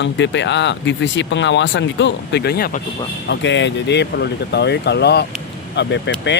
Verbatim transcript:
G P A divisi pengawasan gitu pegangnya apa tuh Pak? Oke, jadi perlu diketahui kalau B P P